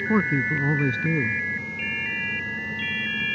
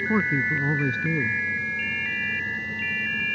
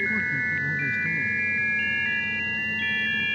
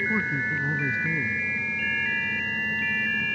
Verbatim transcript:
Poor people always do.